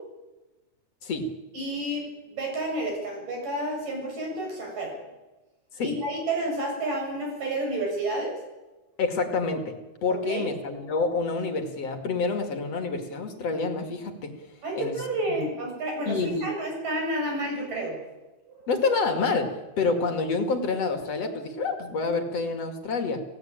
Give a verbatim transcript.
Sí. Y beca en el extranjero, beca cien por ciento extranjero. Sí. ¿Y ahí te lanzaste a una feria de universidades? Exactamente, porque okay. me salió una universidad, primero me salió una universidad australiana, fíjate. Ay, qué padre. Austra- bueno, y... Suiza no está nada mal, yo creo. No está nada mal, pero cuando yo encontré la de Australia, pues dije, ah, pues voy a ver qué hay en Australia.